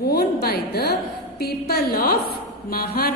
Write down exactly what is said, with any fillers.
owned by the people of Maharashtra.